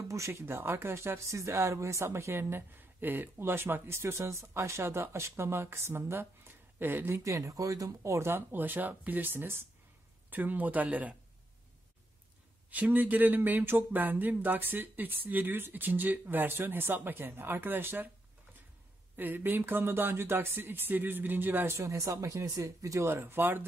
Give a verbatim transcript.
bu şekilde arkadaşlar. Siz de eğer bu hesap makinelerine e, ulaşmak istiyorsanız aşağıda açıklama kısmında e, linklerini koydum. Oradan ulaşabilirsiniz tüm modellere. Şimdi gelelim benim çok beğendiğim Daxi X yedi yüz ikinci versiyon hesap makinelerine. Arkadaşlar e, benim kanalımda daha önce Daxi X yedi yüz birinci versiyon hesap makinesi videoları vardı.